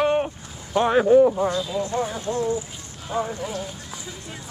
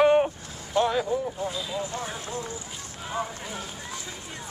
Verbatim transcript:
ho, hi ho, hi ho, hi ho, hi ho.